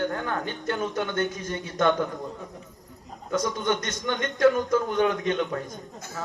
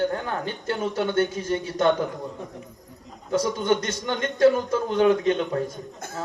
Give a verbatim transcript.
है ना, नित्य नूतन देखी जे गीता तत्व, तसं तुझं दिसणं नित्य नूतन उजळत गेलं पाहिजे.